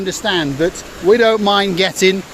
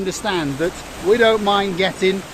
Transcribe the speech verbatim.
Understand that we don't mind getting